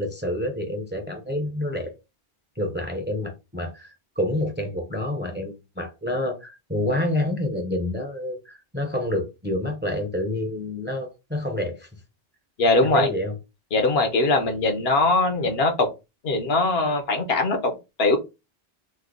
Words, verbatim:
lịch sự thì em sẽ cảm thấy nó đẹp. Ngược lại em mặc mà cũng một trang phục đó mà em mặc nó quá ngắn hay là nhìn nó nó không được vừa mắt là em tự nhiên nó nó không đẹp. Dạ đúng rồi. Vậy không? Dạ đúng rồi, kiểu là mình nhìn nó nhìn nó tục, nhìn nó phản cảm, nó tục tiểu.